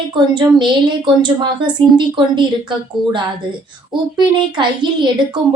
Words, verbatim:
கொஞ்சம் மேலே கொஞ்சமாக சிந்தி கொண்டு இருக்க கூடாது. உப்பினை கையில் எடுக்கும்